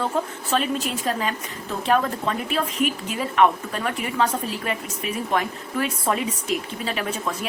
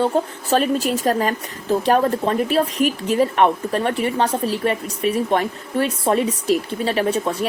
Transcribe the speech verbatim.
को सॉलिड में चेंज करना है। तो क्या होगा, the quantity of heat given out to convert unit mass of a liquid at its freezing point two it's solid state keeping the temperature constant.